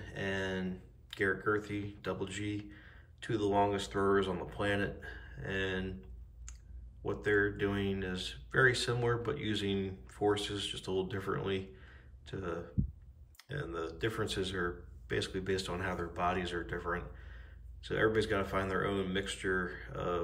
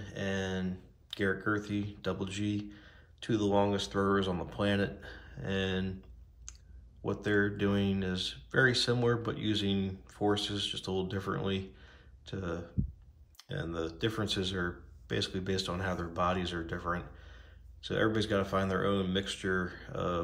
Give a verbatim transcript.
and Garrett Gurthey, Double G, two of the longest throwers on the planet. And what they're doing is very similar, but using forces just a little differently. To, and the differences are basically based on how their bodies are different. So everybody's got to find their own mixture of